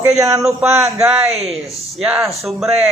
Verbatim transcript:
Oke, jangan lupa guys, ya subrek.